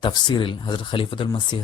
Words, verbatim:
തഫ്സീറിൽ ഹസ്രത്ത് ഖലീഫത്തുൽ മസീഹ്